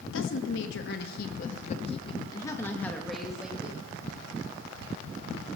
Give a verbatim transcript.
Doesn't the Major earn a heap with his bookkeeping? And haven't I had a raise lately?